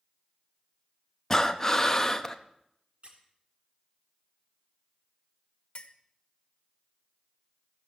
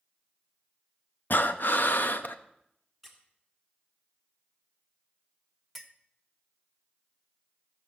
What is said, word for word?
(no speech)